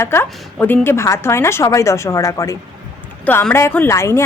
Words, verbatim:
টাকা, ওদিনকে ভাত হয় না, সবাই দশহরা করে। তো আমরা এখন লাইনে